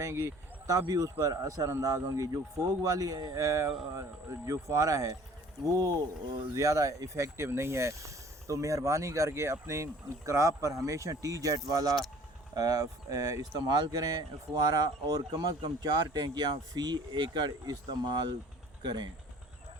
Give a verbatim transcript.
रहेंगी तब भी उस पर असरअंदाज होंगी। जो फोग वाली जो फारा है वो ज़्यादा इफ़ेक्टिव नहीं है। तो मेहरबानी करके अपने क्रॉप पर हमेशा टी जेट वाला इस्तेमाल करें फुआरा, और कम अज़ कम चार टैंकियाँ फ़ी एकड़ इस्तेमाल करें।